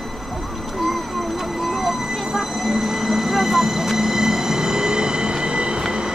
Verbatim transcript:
(no speech)